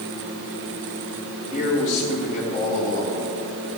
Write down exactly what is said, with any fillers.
Ear was scooping it all along.